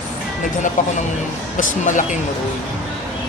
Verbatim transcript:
naghanap ako ng mas malaking role.